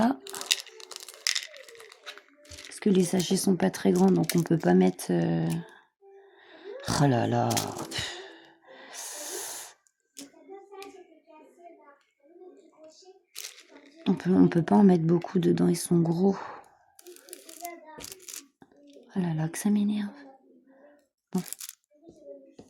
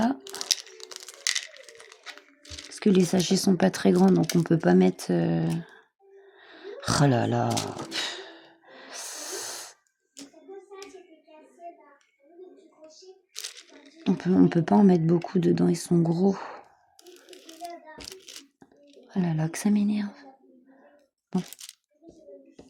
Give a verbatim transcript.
Parce que les sachets sont pas très grands, donc on peut pas mettre... Euh... Oh là là. On peut, on peut pas en mettre beaucoup dedans, ils sont gros. Oh là là, que ça m'énerve. Bon.